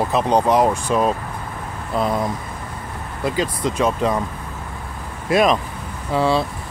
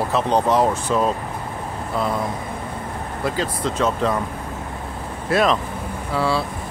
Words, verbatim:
a couple of hours, so um, that gets the job done. Yeah. Uh,